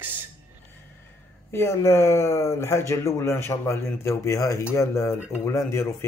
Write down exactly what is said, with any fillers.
هي الحاجه الاولى ان شاء الله اللي نبداو بها هي الاولى نديرو فيها